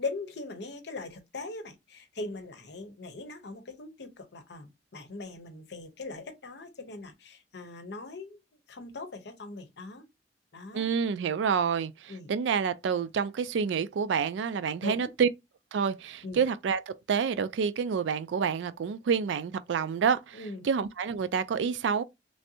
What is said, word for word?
đến khi mà nghe cái lời thực tế á bạn, thì mình lại nghĩ nó ở một cái hướng tiêu cực là, ờ, bạn bè mình vì cái lợi ích đó cho nên là, à, nói không tốt về cái công việc đó. Đó. Ừm, hiểu rồi. Ừm. Tính ra là từ trong cái suy nghĩ của bạn á là bạn thấy nó Đúng. tiêu cực thôi, chứ Ừm. thật ra thực tế thì đôi khi cái người bạn của bạn là cũng khuyên bạn thật lòng đó, Ừm. chứ hổng phải là người ta có ý xấu.